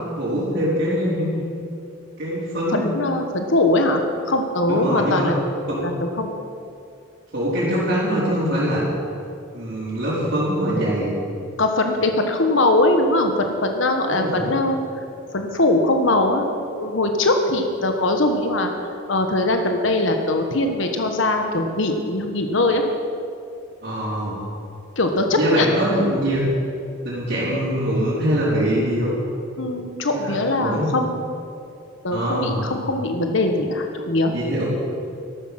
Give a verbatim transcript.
ngủ thêm cái cái phấn phấn ờ, phấn phủ ấy hả? Không, tớ Đúng rồi, hoàn nhưng toàn là nó là tớ phủ không. phủ kem chống nắng thôi chứ không phải là ừm, lớp phấn mà dày. Có phấn, cái phấn không màu ấy đúng không? Phấn phấn ờ, gọi là phấn ờ, phấn phủ không màu á. Hồi trước thì tớ có dùng nhưng mà ờ, thời gian gần đây là tớ thiên về cho da kiểu nghỉ nghỉ ngơi á. Ờ, Kiểu tớ chấp với bạn có nhận nhiều tình trạng mụn hay là bị gì không? ừ, trộm vía là không, tớ không bị Ờ, không không bị vấn đề gì cả, trộm vía. vậy thì